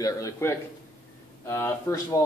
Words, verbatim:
Do that really quick. Uh, first of all,